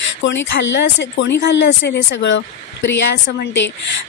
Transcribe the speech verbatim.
कोणी खाल्लं असेल कोणी खाल्लं असेल हे सगळं? प्रिया असं म्हणते,